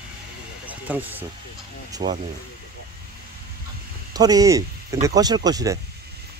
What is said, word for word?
사탕수수 좋아하네요. 털이 근데 거실거실해.